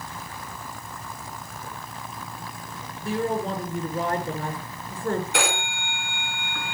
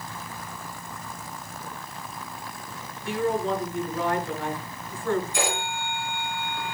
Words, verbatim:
The year-old wanted me to ride, but I preferred